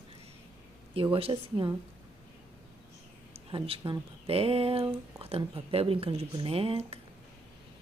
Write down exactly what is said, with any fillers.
E eu gosto assim, ó. Rabiscando papel, cortando papel, brincando de boneca.